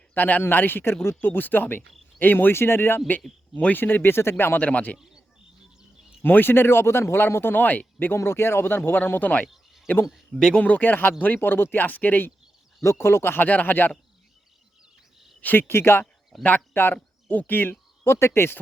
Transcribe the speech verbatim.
তা নারী শিক্ষার গুরুত্ব বুঝতে হবে। এই মহিষী নারীরা মহিষী নারী বেঁচে থাকবে আমাদের মাঝে। মহিষী নারীর অবদান ভোলার মতো নয়, বেগম রোকেয়ার অবদান ভোলার মতো নয়। এবং বেগম রোকেয়ার হাত ধরেই পরবর্তী আজকের এই লক্ষ লক্ষ হাজার হাজার শিক্ষিকা, ডাক্তার, উকিল প্রত্যেকটা